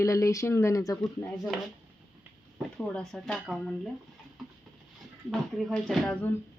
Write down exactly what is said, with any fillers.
तिला लय शेंगदाण्याचा कुठ नाही जमत, थोडासा टाकावं म्हणलं. भाकरी व्हायच्यात अजून.